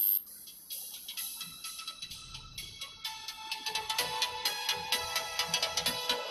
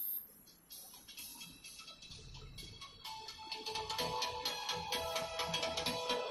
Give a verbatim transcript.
(no speech)